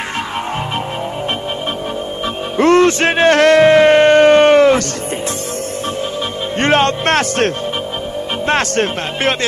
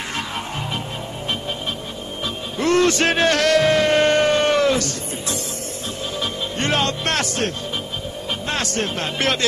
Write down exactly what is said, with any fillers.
Who's in the house? You lot massive. Massive, man. Be up